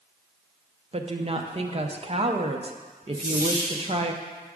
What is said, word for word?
But do not think us cowards. If you wish to try